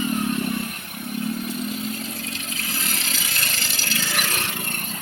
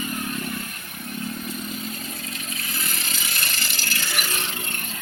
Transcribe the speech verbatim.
(no speech)